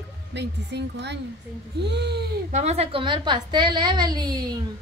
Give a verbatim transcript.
veinticinco años. veinticinco. Vamos a comer pastel, Evelyn.